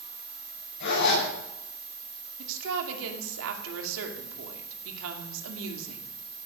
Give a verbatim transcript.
Extravagance, after a certain point, becomes amusing.